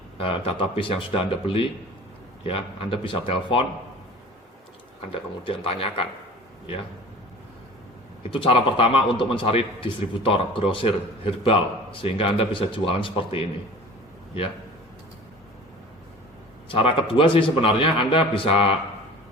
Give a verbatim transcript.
uh, database yang sudah Anda beli, ya, Anda bisa telepon, Anda kemudian tanyakan, ya. Itu cara pertama untuk mencari distributor, grosir, herbal, sehingga Anda bisa jualan seperti ini, ya. Cara kedua sih sebenarnya Anda bisa